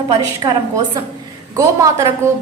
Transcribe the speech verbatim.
పరిష్కారం కోసం గోమాతలకు